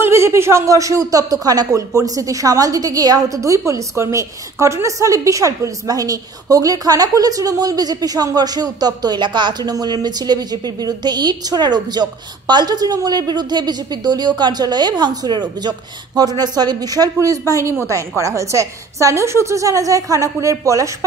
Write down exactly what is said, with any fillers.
BJP সংঘর্ষে উত্তপ্ত খানাকুল। পরিস্থিতি সামাল দিতে গিয়ে আহত দুই পুলিশ কর্মী। ঘটনাস্থলে বিশাল পুলিশ বাহিনী। হুগলির খানাকুলে তৃণমূল বিজেপি সংঘর্ষে উত্তপ্ত এলাকা। তৃণমূলের মিছিলে বিজেপির বিরুদ্ধে ইট ছোড়ার অভিযোগ। পাল্টা তৃণমূলের বিরুদ্ধে বিজেপির দলীয় কার্যালয়ে ভাঙচুরের অভিযোগ। ঘটনাস্থলে বিশাল পুলিশ বাহিনী মোতায়েন করা হয়েছে। স্থানীয় সূত্রে জানা যায়, খানাকুলের পলাশ